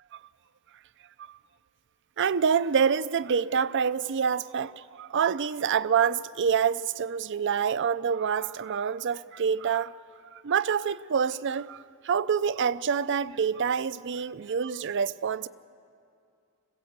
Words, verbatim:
And then there is the data privacy aspect. All these advanced A I systems rely on the vast amounts of data, much of it personal. How do we ensure that data is being used responsibly?